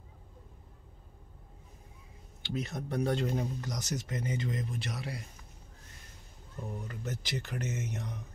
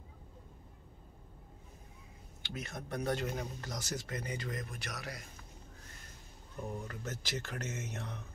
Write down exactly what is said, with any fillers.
अभी हर बंदा जो है ना वो ग्लासेस पहने जो है वो जा रहा है और बच्चे खड़े हैं यहाँ।